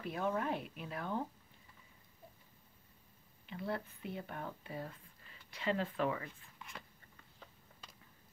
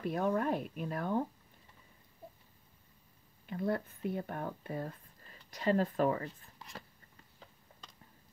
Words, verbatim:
be all right, you know? And let's see about this Ten of Swords.